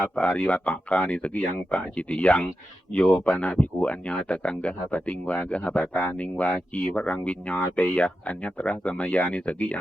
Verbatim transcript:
ปาริวัตกานิสกิยังปะจิติยังโยปนาภิกขุอัญญาตะกังกะหะปะติงวากะหะปะตานิงวาจีวรังวิญญาเปยะอัญญตระสมัยยานิสกิ